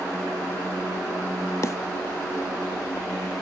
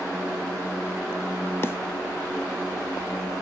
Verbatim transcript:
(no speech)